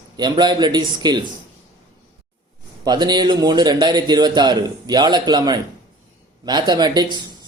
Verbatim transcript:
employability skills பதினேழு மூணு ரெண்டாயிரத்தி இருபத்தி ஆறு வியாழக்கிழமை மேத்தமேட்டிக்ஸ்